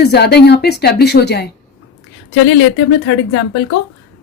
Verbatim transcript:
ज्यादा यहाँ पे स्टैब्लिश हो जाए। चलिए लेते हैं अपने थर्ड एग्जाम्पल को।